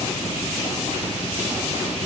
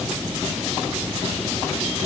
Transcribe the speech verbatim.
(no speech)